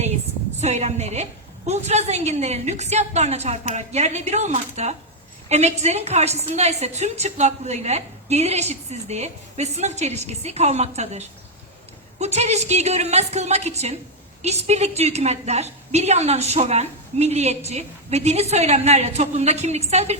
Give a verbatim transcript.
söylemleri ultra zenginlerin lüks yatlarına çarparak yerle bir olmakta, emekçilerin karşısında ise tüm çıplaklığıyla gelir eşitsizliği ve sınıf çelişkisi kalmaktadır. Bu çelişkiyi görünmez kılmak için işbirlikçi hükümetler bir yandan şoven, milliyetçi ve dini söylemlerle toplumda kimliksel bir